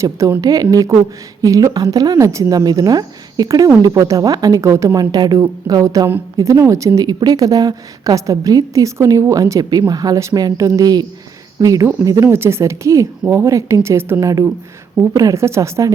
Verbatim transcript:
చెప్తూ ఉంటే, నీకు ఇల్లు అంతలా నచ్చిందా మిథున, ఇక్కడే ఉండిపోతావా అని గౌతమ్ అంటాడు. గౌతమ్, మిథున వచ్చింది ఇప్పుడే కదా, కాస్త బ్రీత్ తీసుకొనివ్వు అని చెప్పి మహాలక్ష్మి అంటుంది. వీడు మిథున వచ్చేసరికి ఓవర్ యాక్టింగ్ చేస్తున్నాడు, ఊపిరాడక చస్తాడు.